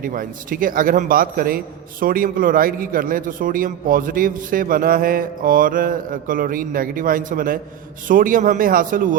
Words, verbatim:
Divines. ठीक है, अगर हम बात करें सोडियम क्लोराइड की कर लें तो सोडियम पॉजिटिव से बना है और क्लोरीन नेगेटिव आयन से बना है। सोडियम हमें हासिल हुआ